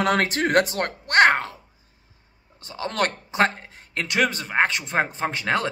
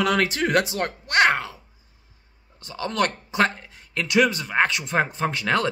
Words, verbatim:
ninety-two. That's like, wow. So I'm like, in terms of actual fun functionality,